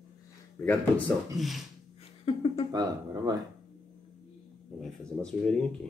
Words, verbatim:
Obrigado, produção. Fala, agora vai. Vai fazer uma sujeirinha aqui.